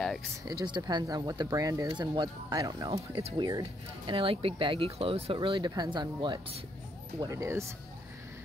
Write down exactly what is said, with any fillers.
It just depends on what the brand is and what, I don't know, it's weird. And I like big baggy clothes, so it really depends on what what it is.